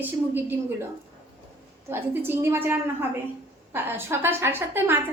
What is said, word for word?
দেশি মুরগির ডিমগুলো। তো আজকে চিংড়ি মাছ রান্না হবে। সকাল সাড়ে সাতটায় মাছ